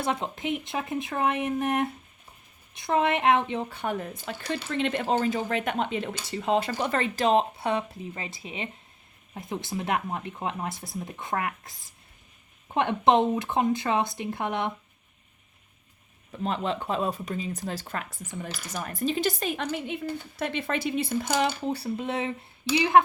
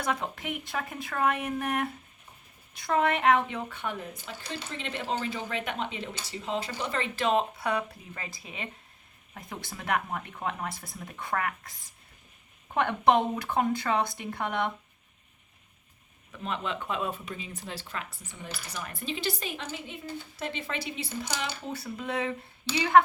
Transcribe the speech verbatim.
I've got peach I can try in there. Try out your colours. I could bring in a bit of orange or red. That might be a little bit too harsh. I've got a very dark purpley red here. I thought some of that might be quite nice for some of the cracks. Quite a bold, contrasting colour. But might work quite well for bringing some of those cracks and some of those designs. And you can just see, I mean, even don't be afraid to even use some purple, some blue. You have